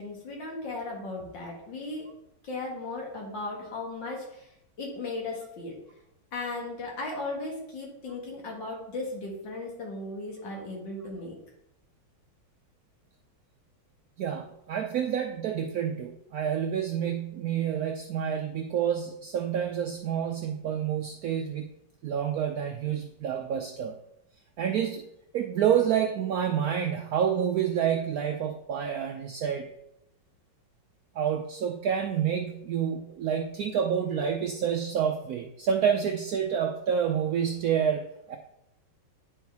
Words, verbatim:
We don't care about that. We care more about how much it made us feel. And I always keep thinking about this difference the movies are able to make. Yeah, I feel that the different too. I always make me uh, like smile because sometimes a small simple move stays with longer than huge blockbuster. And it it blows like my mind how movies like Life of Pi and Inside Out so can make you like think about life in such soft way. Sometimes it sit after a movie stare